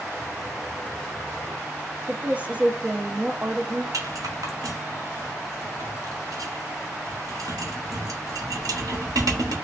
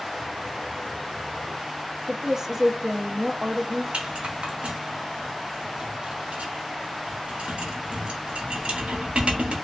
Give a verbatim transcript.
Hopeless is a feeling not audibly.